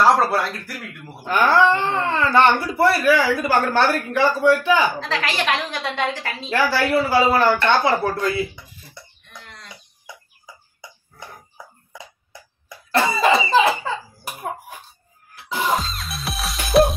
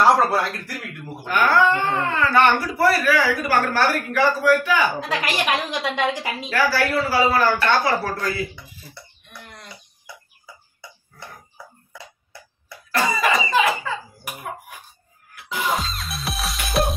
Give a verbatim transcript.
சாப்பிட போறேன் அங்கிட்டு திரும்பிட்டு மூக்கு நான் அங்கிட்டு போயிடுறேன் எங்கிட்டு அங்கிட்டு மதுரைக்கு கிழக்கு போயிட்டா அந்த கையை கழுவுங்க தண்டா இருக்கு தண்ணி ஏன் கையை ஒண்ணு கழுவ நான் சாப்பாடை போட்டு வை